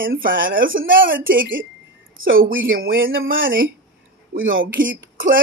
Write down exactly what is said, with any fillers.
and find us another ticket so we can win the money. We're going to keep clutching.